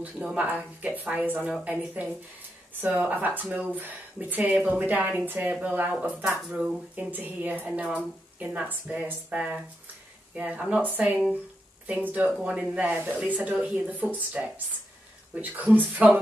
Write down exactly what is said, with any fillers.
no matter if you get fires on or anything. So I've had to move my table, my dining table out of that room into here, and now I'm in that space there. Yeah, I'm not saying things don't go on in there, but at least I don't hear the footsteps, which comes from